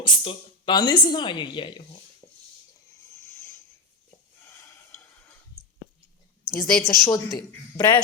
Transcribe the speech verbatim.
просто. Та не знаю я його. І здається, що ти? Бреш?